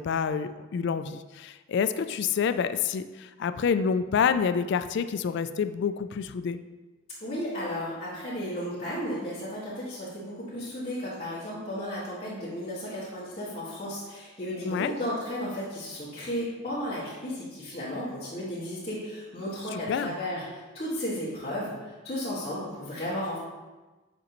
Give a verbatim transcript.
pas, heu, eu l'envie. Et est-ce que tu sais, bah, si après une longue panne, il y a des quartiers qui sont restés beaucoup plus soudés? Oui, alors après les longues pannes, il y a certains quartiers qui sont restés beaucoup plus soudés, comme par exemple pendant la tempête de mille neuf cent quatre-vingt-dix-neuf en France. Il y a eu des groupes Ouais, d'entraide en fait qui se sont créés pendant la crise et qui finalement ont continué d'exister, montrant qu'à super. travers toutes ces épreuves, tous ensemble, on peut vraiment